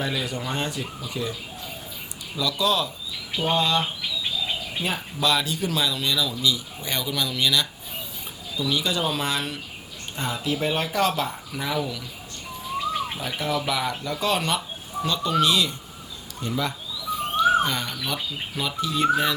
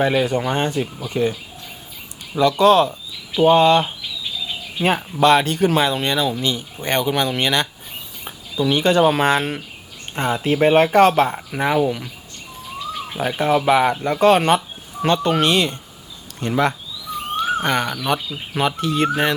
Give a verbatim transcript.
ไปเลยสองร้อยห้าสิบโอเคแล้วก็ตัวเนี้ยบาร์ที่ขึ้นมาตรงนี้นะผมนี่ตัว L ขึ้นมาตรงนี้นะตรงนี้ก็จะประมาณอ่าตีไปร้อยเก้าบาทนะผมร้อยเก้าบาทแล้วก็น็อตน็อตตรงนี้เห็นปะอ่าน็อตน็อตที่ยึดนะ